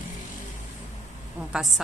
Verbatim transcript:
On passe